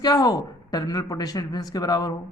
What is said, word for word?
क्या हो, terminal potential difference के बराबर हो।